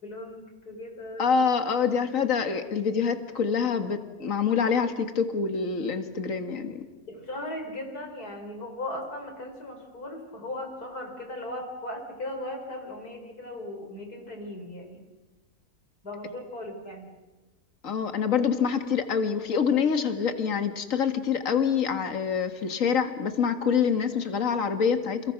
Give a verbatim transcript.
فلوج كده. اه اه دي عارفاها، ده الفيديوهات كلها بت... معمولة عليها على التيك توك والانستجرام يعني. اتشهرت جدا يعني، هو اصلا ما كانش مشهور، فهو اتشهر كده اللي هو في وقت كده صغير بسبب الاغنيه دي كده واغنيتين تانيين يعني، بقى مشهور خالص يعني. اه انا برضو بسمعها كتير قوي، وفي اغنية شغال يعني بتشتغل كتير قوي ع- في الشارع، بسمع كل الناس مشغلها على العربية بتاعتهم.